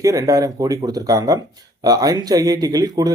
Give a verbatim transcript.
ரெண்டாயிரம் கோடி கொடுத்திருக்காங்க. அஞ்சு ஐஐடிகளில் கூடுதல்